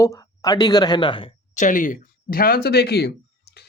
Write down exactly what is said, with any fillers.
अडिग रहना है। चलिए ध्यान से देखिए,